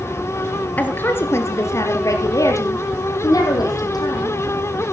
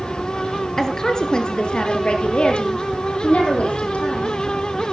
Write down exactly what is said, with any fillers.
As a consequence of this habit of regularity, he never wasted time.